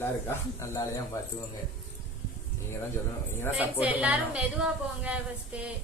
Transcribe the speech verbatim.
நல்லா இருக்கா நல்லா இல்லையா பாத்துக்கோங்க. நீங்க தான் சொல்லணும். நீங்க தான் சப்போர்ட். எல்லாரும் மெதுவா போங்க ஃபர்ஸ்ட்.